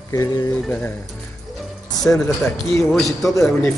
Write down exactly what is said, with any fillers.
Que, né, Sandra está aqui, hoje toda uniforme.